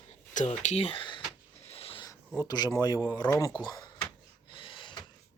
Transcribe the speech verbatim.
Так, і от уже маємо рамку